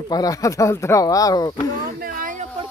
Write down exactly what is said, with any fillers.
Parada al trabajo. No, me